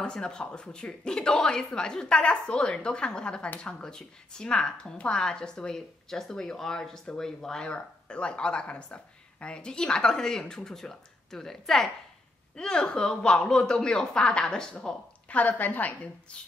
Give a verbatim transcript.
高兴的跑了出去，你懂我意思吧？就是大家所有的人都看过他的翻唱歌曲，起码童话 Just the way Just the way you are, Just the way you lie, or like all that kind of stuff， right？ 就一马当先的就已经出出去了，对不对？在任何网络都没有发达的时候，他的翻唱已经